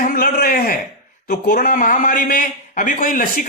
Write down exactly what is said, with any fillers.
हम लड़ रहे हैं। तो कोरोना महामारी में अभी कोई लसीकरण